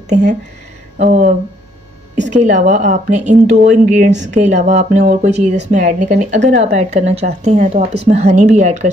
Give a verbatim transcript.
सकते हैं। और इसके अलावा आपने इन दो इंग्रेडिएंट्स के अलावा आपने और कोई चीज़ इसमें ऐड नहीं करनी। अगर आप ऐड करना चाहते हैं तो आप इसमें हनी भी ऐड कर